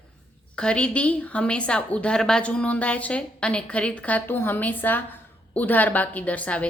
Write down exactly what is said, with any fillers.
ખરીદી હંમેશા ઉધાર બાજુ નોંધાય છે અને ખરીદ ખાતું હંમેશા ઉધાર બાકી દર્શાવે